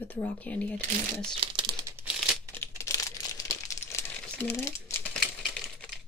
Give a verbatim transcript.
With the raw candy, I tried my best. Smell that?